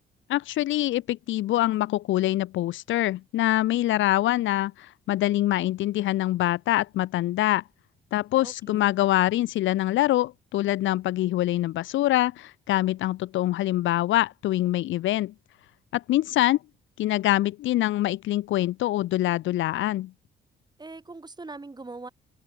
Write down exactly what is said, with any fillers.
Actually, epektibo ang makukulay na poster na may larawan na madaling maintindihan ng bata at matanda. Tapos Okay. gumagawa rin sila ng laro tulad ng paghihiwalay ng basura gamit ang totoong halimbawa tuwing may event. At minsan, ginagamit din ng maikling kwento o dula-dulaan. Eh, kung gusto naming gumawa